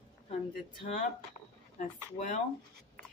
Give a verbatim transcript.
on the top as well.